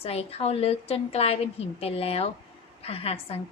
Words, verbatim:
ใจเข้าลึกจนกลายเป็นหินไปแล้วถ้าหากสัง